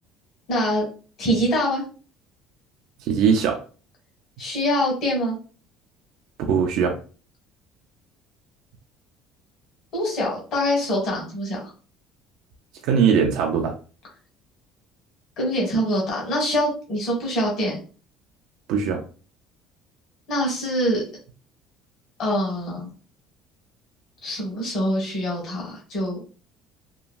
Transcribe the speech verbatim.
那体积大吗？体积小，需要电吗？不需要，多小？大概手掌这么小，跟你脸差不多大，跟脸差不多大。那需要，你说不需要电，不需要，那是呃什么时候需要它？就